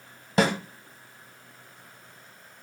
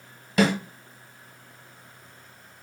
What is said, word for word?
(no speech)